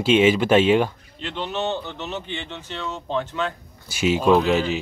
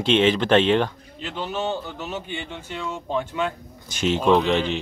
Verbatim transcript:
की एज बताइएगा। ये दोनों दोनों की एज उनसे वो पाँचवा है। ठीक हो गया जी।